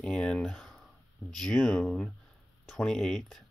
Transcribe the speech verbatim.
in June twenty-eighth,